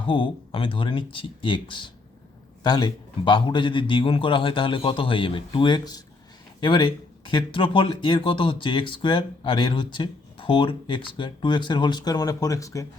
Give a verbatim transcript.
বাহু আমি ধরে নিচ্ছি এক্স, তাহলে বাহুটা যদি দ্বিগুণ করা হয় তাহলে কত হয়ে যাবে টু এক্স। এবারে ক্ষেত্রফল এর কত হচ্ছে এক্স স্কোয়ার আর এর হচ্ছে ফোর এক্স স্কোয়ার, টু এক্সের হোল স্কোয়ার মানে ফোর এক্স স্কোয়ার।